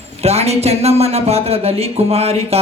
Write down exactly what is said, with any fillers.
ರಾಣಿ ಚೆನ್ನಮ್ಮನ ಪಾತ್ರದಲ್ಲಿ ಕುಮಾರಿ